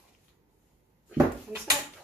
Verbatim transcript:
What's that?